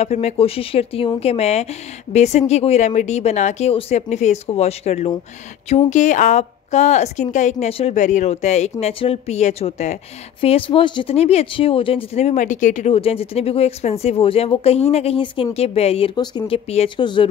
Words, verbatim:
फिर मैं कोशिश करती हूँ कि मैं बेसन की कोई रेमेडी बना के उससे अपने फेस को वॉश कर लूँ, क्योंकि आप का स्किन का एक नेचुरल बैरियर होता है, एक नेचुरल पीएच होता है। फेस वॉश जितने भी अच्छे हो जाएं, जितने भी मेडिकेटेड हो जाएं, जितने भी कोई एक्सपेंसिव हो जाएं, वो कहीं ना कहीं स्किन के बैरियर को, स्किन के पीएच को ज़रूर